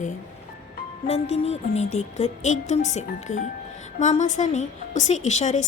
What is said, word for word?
नंदिनी उन्हें देखकर एकदम से उठ गई। मामासा ने उसे इशारे